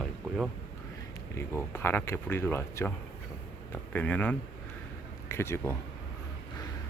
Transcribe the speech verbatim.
있고요. 그리고 파랗게 불이 들어왔죠. 딱 되면은 켜지고